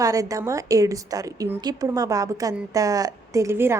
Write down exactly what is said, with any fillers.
పారేద్దామా ఏడుస్తారు. ఇంక ఇప్పుడు మా బాబుకి అంత తెలివి రా